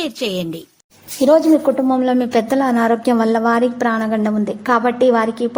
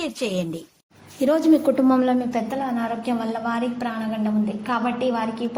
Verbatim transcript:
Share చేయండి. ఈరోజు మీ కుటుంబంలో మీ పెద్దల అనారోగ్యం వల్ల వారికి ప్రాణగండం ఉంది కాబట్టి వారికి